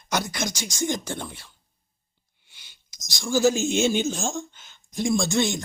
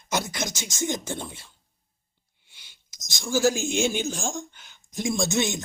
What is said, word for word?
ಅದು ಖರ್ಚಿಗೆ ಸಿಗತ್ತೆ ನಮಗೆ. ಸ್ವರ್ಗದಲ್ಲಿ ಏನಿಲ್ಲ, ಅಲ್ಲಿ ಮದುವೆ ಇಲ್ಲ.